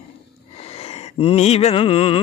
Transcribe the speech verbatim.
నీవెన్